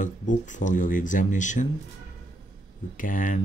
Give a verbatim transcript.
book for your examination. You can